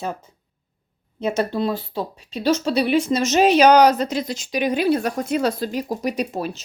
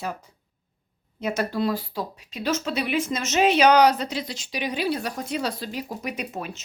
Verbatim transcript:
Так, я так думаю, стоп. Піду ж подивлюсь, невже я за тридцять чотири гривні захотіла собі купити пончик?